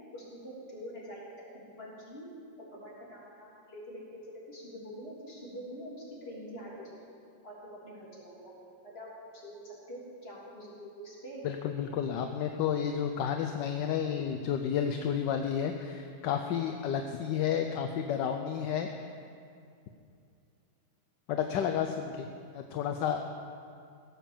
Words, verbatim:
उसको जो रज़ाई तक ऊपर की और कमर का नाम था, लेते लेते लेते लेते सुबह हो गई। फिर सुबह हुई और उसकी ट्रेन थी आठ बजे और वो अपने घर चला गया। मतलब सोच सकते हो क्या न्यूज़ हुई उस पे। बिल्कुल, बिल्कुल। आपने तो ये जो कहानी सुनाई है ना, ये जो रियल स्टोरी वाली है, काफ़ी अलग-सी है, काफ़ी डरावनी है। बट अच्छा लगा सुन के, थोड़ा-सा